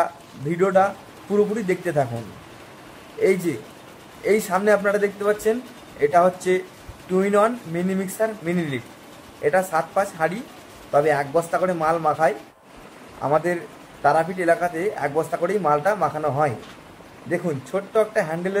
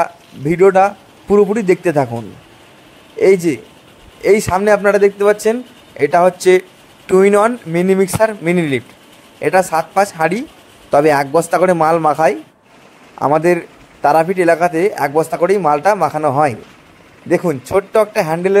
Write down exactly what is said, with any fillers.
ভিডিওটা পুরোপুরি দেখতে থাকুন। এই যে এই সামনে আপনারা দেখতে পাচ্ছেন, এটা হচ্ছে two in one mini mixer mini lift. এটা সাত পাঁচ হাঁড়ি, তবে এক বস্তা করে মাল মাখায়। আমাদের তারাপীঠ এলাকাতে এক বস্তা করেই মালটা মাখানো হয়। দেখুন ছোট্ট একটা হ্যান্ডেলের